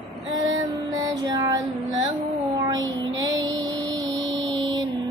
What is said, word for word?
ألم نجعل له عينين